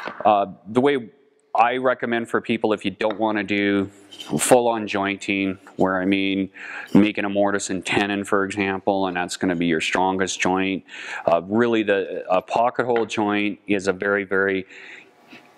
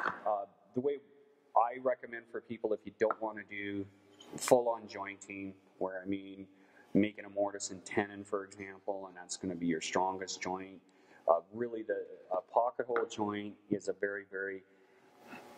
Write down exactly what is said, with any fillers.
Uh, the way I recommend for people, if you don't want to do full-on jointing, where I mean making a mortise and tenon, for example, and that's going to be your strongest joint. Uh, really, the a pocket hole joint is a very, very